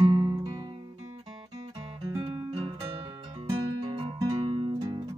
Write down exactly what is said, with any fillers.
(no speech)